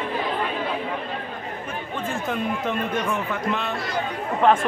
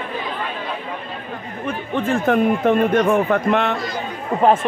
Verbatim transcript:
O dil tan nou devan ou Fatma, ou pas